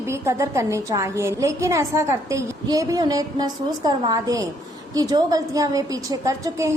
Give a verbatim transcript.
भी कदर करनी चाहिए, लेकिन ऐसा करते ये भी उन्हें महसूस करवा दें कि जो गलतियां वे पीछे कर चुके हैं